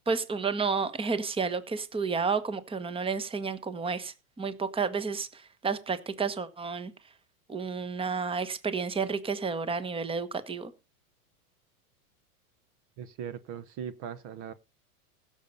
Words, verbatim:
pues uno no ejercía lo que estudiaba o como que a uno no le enseñan cómo es. Muy pocas veces las prácticas son una experiencia enriquecedora a nivel educativo. Es cierto, sí pasa. La,